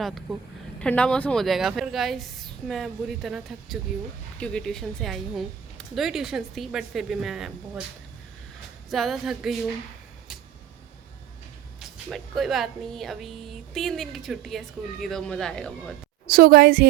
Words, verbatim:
रात को ठंडा मौसम हो जाएगा। फिर गाइस मैं बुरी तरह थक चुकी हूँ क्योंकि ट्यूशन से आई हूँ। दो ही ट्यूशन्स थी बट फिर भी मैं बहुत ज़्यादा थक गई हूँ। बट कोई बात नहीं, अभी तीन दिन की छुट्टी है स्कूल की तो मज़ा आएगा बहुत। So guys